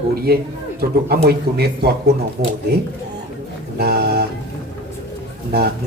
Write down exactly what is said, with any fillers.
Urie tondu amwe iku ni twakuno muthi na na